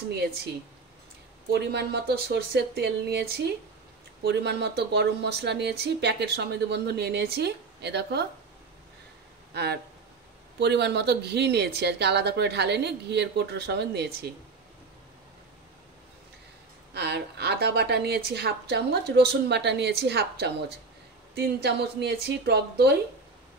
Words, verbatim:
নিয়েছি, পরিমাণ মতো সরষের তেল নিয়েছি, পরিমাণ মতো গরম মশলা নিয়েছি, প্যাকেট সমিতি বন্ধু নিয়ে নিয়েছি এ দেখো, আর পরিমাণ মতো ঘি নিয়েছি, আজকে আলাদা করে ঢালেনি, ঘিয়ের কোটর সমেত নিয়েছি। আর আদা বাটা নিয়েছি হাফ চামচ, রসুন বাটা নিয়েছি হাফ চামচ, তিন চামচ নিয়েছি টক দই,